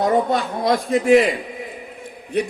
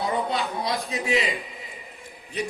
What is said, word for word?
হৰপ্পা সংস্কৃতিয়ে